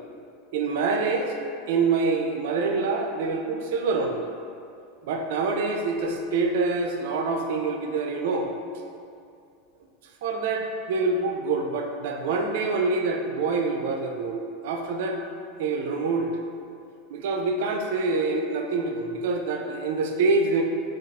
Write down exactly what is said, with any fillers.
In marriage, in my mother-in-law, they will put silver only. But nowadays, it's a status, lot of thing will be there, you know. For that, they will put gold. But that one day only that boy will wear the gold. After that, he will remove it. Because we can't say nothing with it. Because that in the stage,